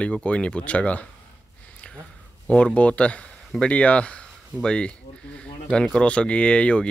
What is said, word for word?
को कोई नहीं पूछेगा। और बहुत बढ़िया भाई, गन क्रॉस होगी, ये होगी।